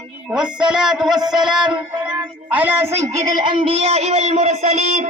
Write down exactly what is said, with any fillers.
والصلاة والسلام على سيد الأنبياء والمرسلين